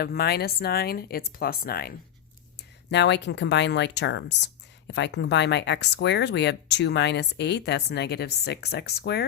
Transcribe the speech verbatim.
of minus nine, it's plus nine. Now I can combine like terms. If I combine my x squares, we have two minus eight, that's negative six x squared.